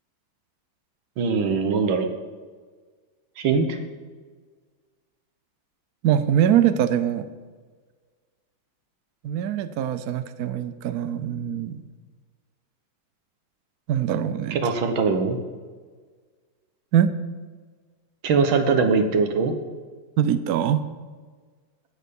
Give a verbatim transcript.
うん、なんだろう。ヒント。まあ、褒められたでも、褒められたじゃなくてもいいかな。うん、なんだろうね。けなされたでもんけなされたでもいいってこと？なんで言った